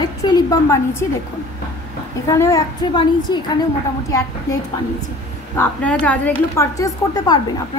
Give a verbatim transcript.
একট্রে lip balm বানিয়েছি, দেখুন এখানেও একট্রে বানিয়েছি, এখানেও মোটামুটি এক প্লেট বানিয়েছি। তো আপনারা যারা যারা এগুলো পারচেস করতে পারবেন, আপনারা